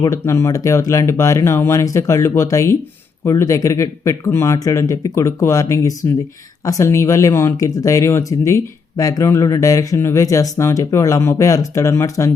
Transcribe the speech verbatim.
కొడుతుంది అనమాట. దేవతలాంటి భార్యను అవమానిస్తే కళ్ళు పోతాయి, ఒళ్ళు దగ్గరికి పెట్టుకుని మాట్లాడని చెప్పి కొడుకు వార్నింగ్ ఇస్తుంది. అసలు నీ వల్లే మౌన్కి ఇంత ధైర్యం వచ్చింది, బ్యాక్గ్రౌండ్లో ఉన్న డైరెక్షన్ నువ్వే చేస్తున్నావు అని చెప్పి వాళ్ళ అమ్మపై అరుస్తాడనమాట సంజు.